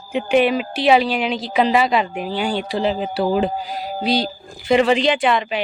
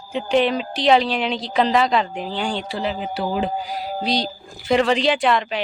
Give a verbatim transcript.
ਤੇ ਮਿੱਟੀ ਵਾਲੀਆਂ ਜਾਨੀ ਕਿ ਕੰਧਾਂ ਕਰ ਦੇਣੀਆਂ ਸੀ ਇੱਥੋਂ ਲੈ ਕੇ ਤੋੜ ਵੀ ਫਿਰ ਵਧੀਆ ਚਾਰ ਪੈ